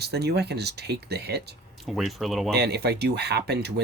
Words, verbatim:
then you I can just take the hit. Wait for a little while. And if I do happen to win